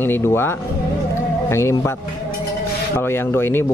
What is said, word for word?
Ini dua, yang ini empat. Kalau yang dua ini